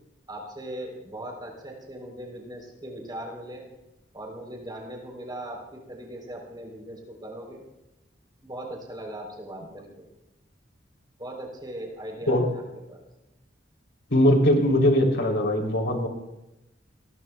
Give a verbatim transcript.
आपसे बहुत अच्छे अच्छे मुझे बिजनेस के विचार मिले, और मुझे जानने को मिला आप किस तरीके से अपने बिजनेस को करोगे। बहुत अच्छा लगा आपसे बात करके। बहुत अच्छे तो आइडियाज हैं आपके पास। मुझे मुझे भी अच्छा लगा भाई, बहुत बहुत